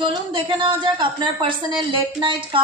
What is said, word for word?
চলুন দেখে নেওয়া যাক আপনার পার্সনের লেট নাইট